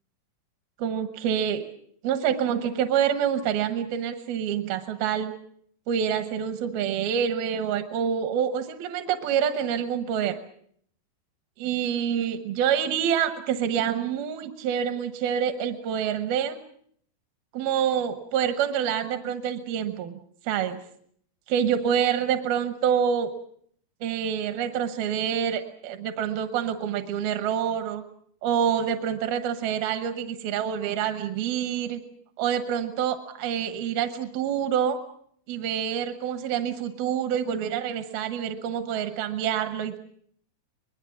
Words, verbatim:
Como que, no sé, como que qué poder me gustaría a mí tener si en caso tal pudiera ser un superhéroe o, al- o, o, o simplemente pudiera tener algún poder. Y yo diría que sería muy chévere, muy chévere el poder de, como poder controlar de pronto el tiempo, ¿sabes? Que yo poder de pronto eh, retroceder, eh, de pronto cuando cometí un error, o, o de pronto retroceder a algo que quisiera volver a vivir, o de pronto eh, ir al futuro y ver cómo sería mi futuro y volver a regresar y ver cómo poder cambiarlo. Y